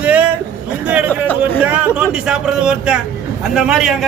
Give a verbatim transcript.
நுங்கு எடுக்கிறது ஒருத்தன், நோண்டி சாப்பிடுறது ஒருத்தன். அந்த மாதிரி அங்க